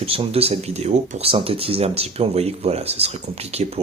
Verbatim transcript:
de cette vidéo. Pour synthétiser un petit peu, on voyait que voilà, ce serait compliqué pour